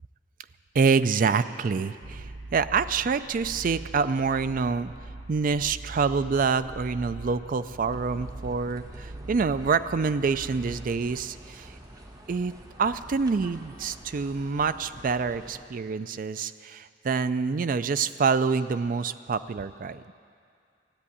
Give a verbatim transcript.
Exactly. Yeah, I try to seek out more, you know, niche travel blog or you know local forum for you know recommendation these days. It often leads to much better experiences than you know just following the most popular guide.